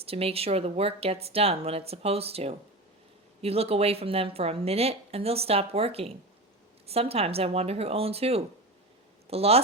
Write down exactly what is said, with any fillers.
to make sure the work gets done when it's supposed to. You look away from them for a minute and they'll stop working. Sometimes I wonder who owns who. The law